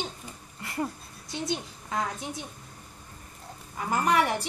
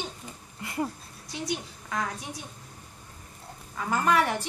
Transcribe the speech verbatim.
精进啊，精进啊，妈妈了解。